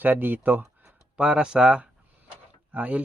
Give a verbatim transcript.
siya dito para sa uh, L